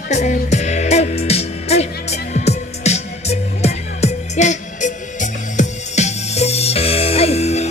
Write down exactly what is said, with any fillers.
Đây, đây. Yeah.